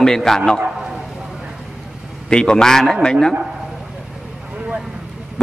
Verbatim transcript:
miền cả nó thì của ma đấy mình nó